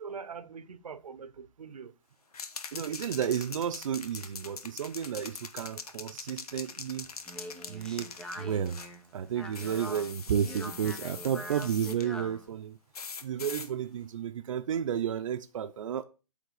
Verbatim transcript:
What will I add making part for my portfolio? You know, it seems that it's not so easy, but it's something that if you can consistently Maybe you make should join well, here. I think it's After very, very all, you impressive don't because have uh, pop, anywhere pop else is to very, very go. funny. It's a very funny thing to make. You can think that you're an expert, and